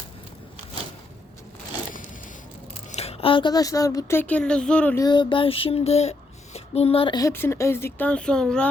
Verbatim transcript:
Arkadaşlar bu tek elle zor oluyor. Ben şimdi bunlar hepsini ezdikten sonra